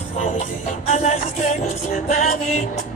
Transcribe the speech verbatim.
I like to take it badly.